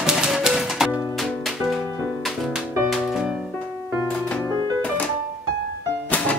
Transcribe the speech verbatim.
(no speech)